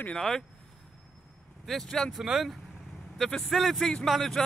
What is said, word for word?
you know. This gentleman, the facilities manager